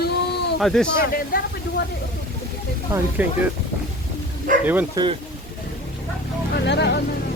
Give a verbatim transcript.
Oh, this. Oh, you can't get. They went to.